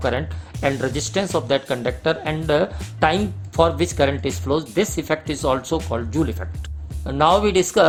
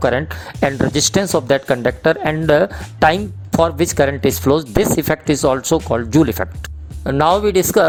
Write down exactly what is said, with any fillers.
current and resistance of that conductor and uh, time for which current is flows. This effect is also called Joule effect. Now we discuss